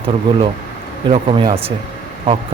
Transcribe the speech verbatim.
পাথরগুলো এরকমই আছে।